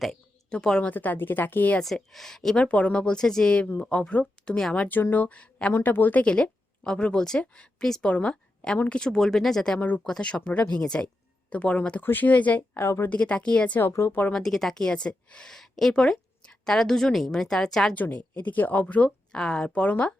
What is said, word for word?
দেয়। তো পরমা তো তার দিকে তাকিয়ে আছে। এবার পরমা বলছে যে অভ্র তুমি আমার জন্য এমনটা বলতে গেলে অভ্র বলছে প্লিজ পরমা এমন কিছু বলবেন না যাতে আমার রূপকথার স্বপ্নটা ভেঙে যায়। তো পরমা তো খুশি হয়ে যায় আর অভ্রর দিকে তাকিয়ে আছে, অভ্র পরমার দিকে তাকিয়ে আছে। এরপরে তারা দুজনেই মানে তারা চারজনে এদিকে অভ্র আর পরমা